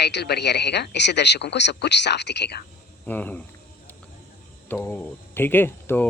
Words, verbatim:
Title बढ़िया रहेगा, इससे दर्शकों को सब कुछ साफ दिखेगा। तो ठीक है, तो